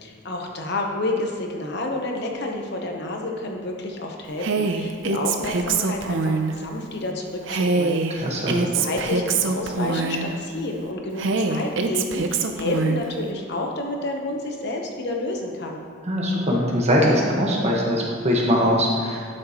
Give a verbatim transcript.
Auch da ruhiges Signal und ein Leckerli vor der Nase können wirklich oft helfen, Hey, die it's pixel Aufmerksamkeit einfach porn. sanft wieder zurückzuholen. Hey, it's Zeitliches pixel Ausweichen statt porn. Ziehen und genug Hey, Zeit it's geben pixel helfen porn. natürlich auch, damit dein Hund sich selbst wieder lösen kann. Ah, super, mit dem seitlichen Ausweichen, das probiere ich mal aus.